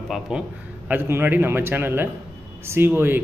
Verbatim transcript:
பார்ப்போம். அதுக்கு முன்னாடி நம்ம சேனலில் சிஓஏ